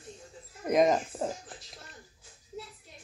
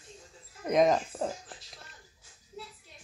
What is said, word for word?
Yeah, that's it.